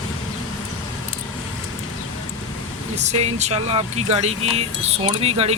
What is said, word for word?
इससे इंशाल्लाह आपकी गाड़ी की साउंड भी गाड़ी